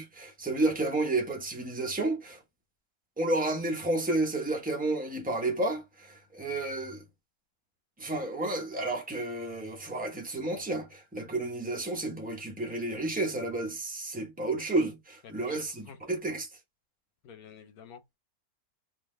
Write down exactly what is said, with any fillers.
ça veut dire qu'avant, il n'y avait pas de civilisation. On leur a amené le français, ça veut dire qu'avant, ils parlaient pas. Euh, Enfin, voilà, alors que faut arrêter de se mentir. La colonisation, c'est pour récupérer les richesses à la base, c'est pas autre chose. Bah, Le bien, reste, c'est du prétexte. bah, bien évidemment.